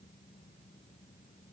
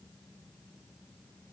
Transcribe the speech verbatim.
(no speech)